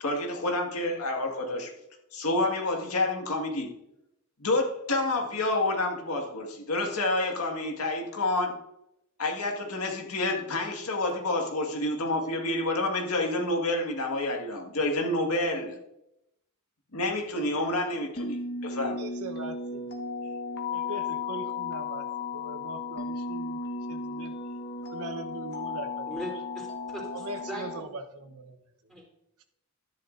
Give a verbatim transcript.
تارگت خودم که آلفا داشت بود. صبح هم یه بازی کردیم کامیدی، دو تا مافیا آوردم تو بازپرسی. درسته آقای کامی؟ تایید کن اگر تو تونستی توی پنج تا بازی بازپرس شدی دو تا مافیا بیاری بالا، من به جایزه نوبل میدم آقای علیرام، جایزه نوبل. نمیتونی، عمرن نمیتونی. بفرم.